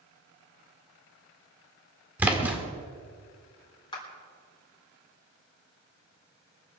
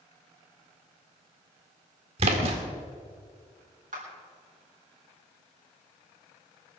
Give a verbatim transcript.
(no speech)